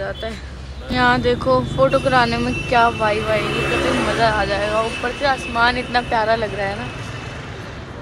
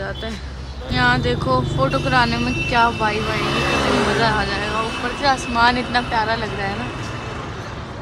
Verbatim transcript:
जाता है। यहाँ देखो फोटो कराने में क्या वाई वाई, कितनी मजा आ जाएगा। ऊपर से आसमान इतना प्यारा लग रहा है ना।